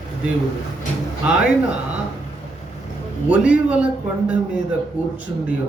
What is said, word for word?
దేవుడు. ఆయన ఒలీవల కొండ మీద కూర్చుండి